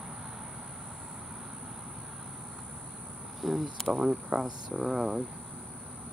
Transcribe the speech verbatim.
Now he's going across the road.